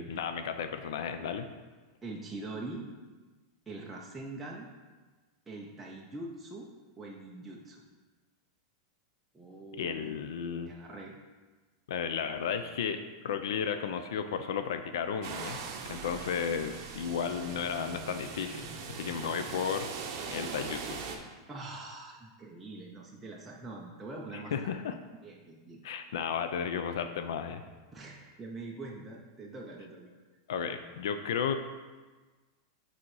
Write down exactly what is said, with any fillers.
Nada, me encanta el personaje, dale. ¿El Chidori, el Rasengan, el Taijutsu o el Ninjutsu? Y Oh, te el... agarré. La, la verdad es que Rock Lee era conocido por solo practicar uno, entonces igual no era, no es tan difícil. Así que me voy por el Taijutsu. Ah, increíble. No, si te la sabes. No, te voy a poner más fácil. Bien, bien, bien. Nada, vas a tener que pasarte más, eh. Ya me di cuenta. Te toca, te toca. Ok, yo creo